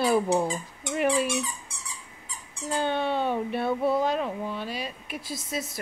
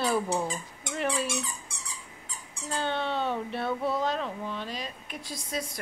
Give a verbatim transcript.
Noble, really? No, Noble, I don't want it. Get your sister.